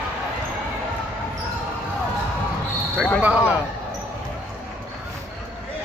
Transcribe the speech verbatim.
Take the ball out.